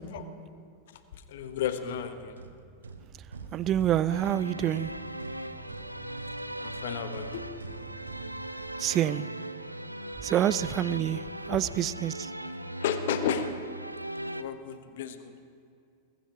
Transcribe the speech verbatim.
Hello, good afternoon. I'm doing well. How are you doing? I'm fine. How about you? Same. So, how's the family? How's business? Well, good. Bless God.